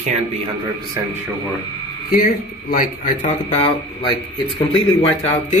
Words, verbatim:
can't be one hundred percent sure. Here, like I talk about, like it's completely white out.